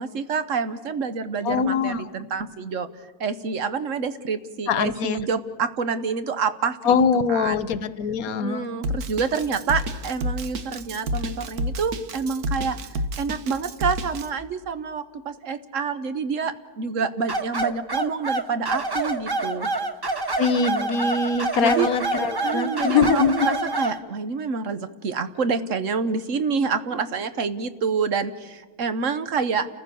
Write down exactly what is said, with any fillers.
sih, Kak, kayak maksudnya belajar-belajar materi Oh. tentang si jo eh, si apa namanya, deskripsi eh, si Perusahaannya. job aku nanti ini tuh apa, kayak gitu Oh, kan. jabatannya, heeh. Mhm, terus juga ternyata emang user-nya atau mentornya ini tuh emang kayak enak banget, Kak, sama aja sama waktu pas H-R. Jadi dia juga ba yang banyak ngomong daripada aku, gitu. Widih, keren Jadi banget keren banget. mhm, jadi emang aku ngerasa kayak, "Wah, ini memang rezeki aku deh kayaknya emang di sini," aku ngerasanya kayak gitu. Dan emang kayak